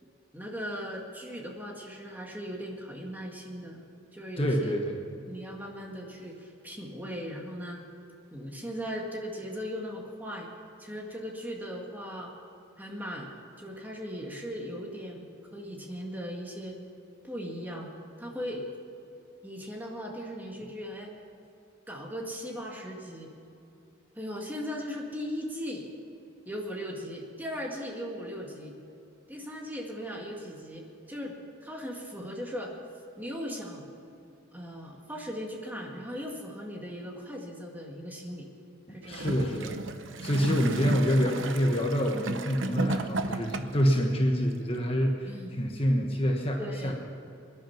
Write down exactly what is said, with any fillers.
那个剧的话，其实还是有点考验耐心的，就是有些对对对，你要慢慢的去品味，然后呢，嗯，现在这个节奏又那么快，其实这个剧的话还蛮，就是开始也是有一点和以前的一些不一样，它会以前的话电视连续剧，哎，搞个七八十集，哎呦，现在就是第一季有五六集，第二季有五六集，第三季怎么样？有几集？就是它很符合，就是你又想呃花时间去看，然后又符合你的一个快节奏的一个心理，是这样。是的，是的。所以其实我们今天我觉得聊还是聊到我们相同的爱好，就是都喜欢追剧，我觉得还是挺幸运的，期待下下。